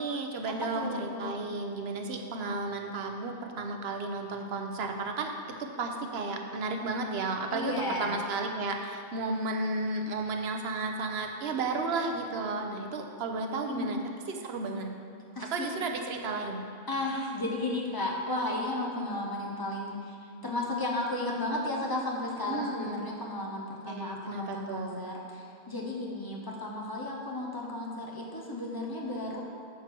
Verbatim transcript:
nih, coba Apa dong tuh? ceritain gimana sih pengalaman kamu pertama kali nonton konser? Karena kan itu pasti kayak menarik banget ya, apalagi untuk pertama Iya. sekali kayak momen momen yang sangat-sangat ya barulah gitu loh. Nah itu kalau boleh tahu gimana? Kan pasti seru banget. Atau Pasti justru ada cerita lain? ah, jadi gini Kak, wah ini emang pengalaman yang paling termasuk yang aku ingat banget ya Kak, sampai sekarang sebenarnya Hmm, pengalaman pertama oke, aku kenapa nonton tuh? konser. Jadi gini, pertama kali aku nonton konser itu sebenarnya baru